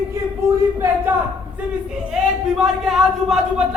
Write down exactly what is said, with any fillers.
की पूरी पहचान सिर्फ इसकी एक बीमारी के आजू बाजू बदला